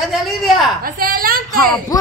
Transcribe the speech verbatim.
¡Lidia! ¡Hacia adelante!